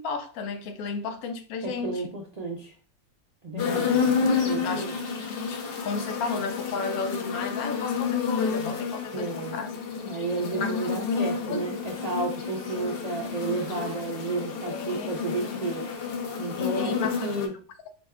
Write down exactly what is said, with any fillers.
importa, né? Que aquilo é importante pra gente. Aquilo é importante. É verdade. Acho que, como você falou, né? Se for corajosa demais, ah, eu posso qualquer coisa, eu posso qualquer coisa que eu faço. Aí às vezes não dá certo, né? Essa autoconsciência elevada, às vezes, tá aqui fazer besteira. Então, e, mas,